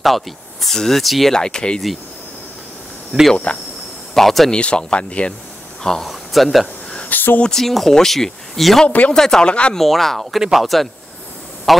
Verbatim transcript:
到底直接来 K Z 六档，保证你爽翻天。好、哦，真的舒筋活血，以后不用再找人按摩啦，我跟你保证。OK。